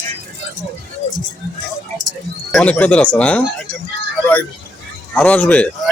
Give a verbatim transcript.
অনেক কদর আছে না, আরো আসবে।